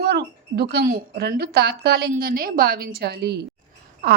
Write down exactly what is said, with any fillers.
దుఃఖము రెండు తాత్కాలికంగానే భావించాలి.